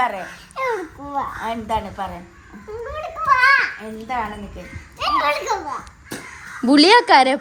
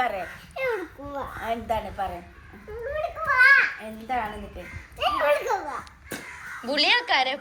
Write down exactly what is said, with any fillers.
എന്താണ് പറയാ എന്താണ് ബുളിയാക്കാരെ